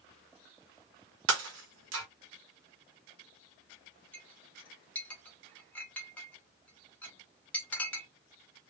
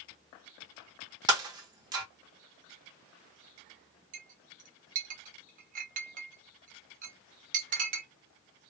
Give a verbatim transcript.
(no speech)